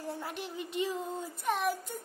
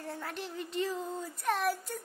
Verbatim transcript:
dengan ada video.